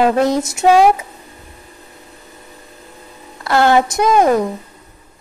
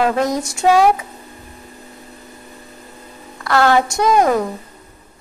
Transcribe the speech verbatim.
a racetrack, R two.